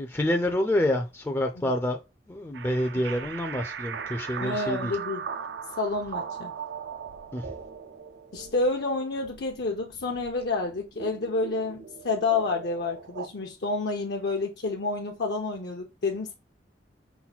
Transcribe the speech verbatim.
Fileler oluyor ya sokaklarda, belediyeler, ondan bahsediyorum. Köşeleri şey He, değil. öyle bir salon maçı. Hı. İşte öyle oynuyorduk ediyorduk. Sonra eve geldik. Evde böyle Seda vardı, ev arkadaşım. İşte onunla yine böyle kelime oyunu falan oynuyorduk. Dedim